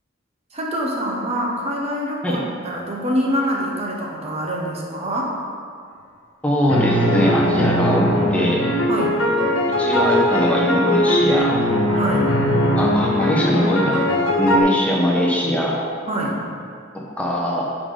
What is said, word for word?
佐藤さんは海外旅行だっはい。たらどこに今まで行かれたことがあるんですか？そうですね。アジアが多くて、はい、一度入ったのがインドネシア、はい、あ、ま、マレーシアどこ行ったのインドネシア、マレーシアはい、とか、